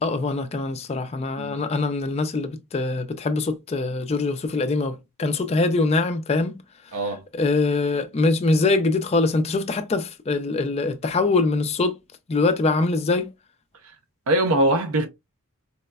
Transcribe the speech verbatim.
اه، وانا كمان الصراحه، انا انا انا من الناس اللي بت بتحب صوت جورج وسوف القديم أوي. كان صوته هادي وناعم، فاهم؟ اه. آه، مش مش زي الجديد خالص. انت شفت حتى في ال- ال- التحول من الصوت دلوقتي بقى عامل ازاي؟ ايوه، ما هو واحد